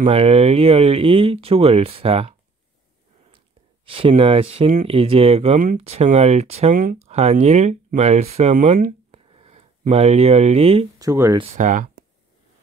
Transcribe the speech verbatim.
말렬이 죽을사. 신하신 이재금 청할청 한일 말씀은 말렬이 죽을사.